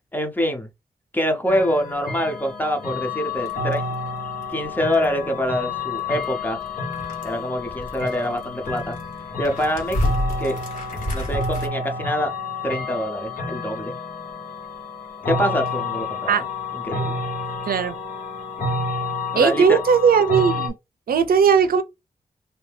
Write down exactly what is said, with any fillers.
En fin, que el juego normal costaba, por decirte, quince dólares, que para su época era como que quince dólares era bastante plata. Y el Final Mix, que no te contenía casi nada, treinta dólares, el doble. ¿Qué pasa? Todo el mundo lo compra. Ah, increíble. Claro. Eh, yo en estos días vi, en estos días vi como